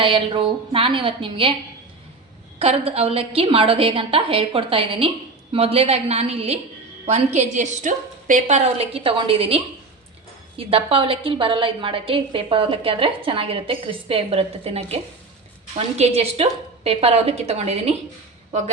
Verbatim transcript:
ಎಲ್ಲರೂ ನಾನಿವತ್ತು ನಿಮಗೆ ಕರ್ದ ಅವಲಕ್ಕಿ ಮಾಡೋದು ಹೇಗಂತ ಹೇಳ್ಕೊಡ್ತಾ ಇದ್ದೀನಿ. ಮೊದಲೇದಾಗಿ ನಾನಿಲ್ಲಿ ಒಂದು ಕೆ ಜಿಯಷ್ಟು ಪೇಪರ್ ಅವಲಕ್ಕಿ ತೊಗೊಂಡಿದ್ದೀನಿ. ಈ ದಪ್ಪ ಅವಲಕ್ಕಿಲಿ ಬರೋಲ್ಲ ಇದು ಮಾಡೋಕ್ಕೆ, ಪೇಪರ್ ಅವಲಕ್ಕಿ ಆದರೆ ಚೆನ್ನಾಗಿರುತ್ತೆ, ಕ್ರಿಸ್ಪಿಯಾಗಿ ಬರುತ್ತೆ ತಿನ್ನೋಕ್ಕೆ. ಒಂದು ಕೆ ಜಿಯಷ್ಟು ಪೇಪರ್ ಅವಲಕ್ಕಿ ತೊಗೊಂಡಿದ್ದೀನಿ.